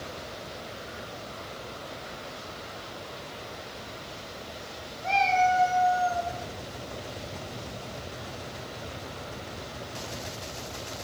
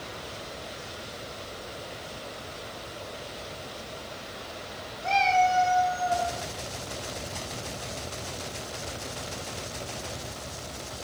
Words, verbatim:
(no speech)